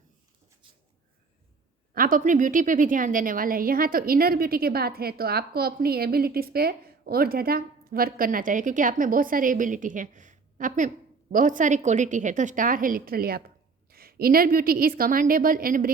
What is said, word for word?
आप अपनी ब्यूटी पे भी ध्यान देने वाले हैं। यहाँ तो इनर ब्यूटी की बात है, तो आपको अपनी एबिलिटीज़ पे और ज़्यादा वर्क करना चाहिए, क्योंकि आप में बहुत सारी एबिलिटी है, आप में बहुत सारी क्वालिटी है। तो स्टार है लिटरली आप। Inner beauty is commendable and